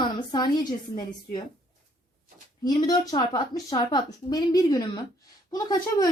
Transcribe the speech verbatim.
Zamanımız saniye cinsinden istiyor. yirmi dört çarpı altmış çarpı altmış. Bu benim bir günüm mü? Bunu kaça böl